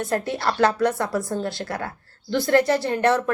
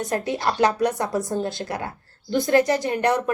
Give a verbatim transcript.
साठी आपला आपलाच आपण संघर्ष करा. दुसऱ्याच्या झेंड्यावर